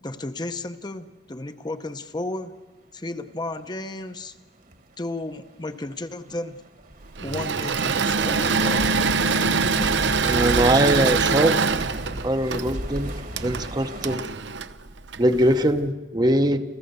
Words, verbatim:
Doctor J Center, Dominique Wilkins four, three LeBron James, two Michael Jordan, one أنا معايا شارك، أرون جوردن، فينس كارتر، بلاك جريفن و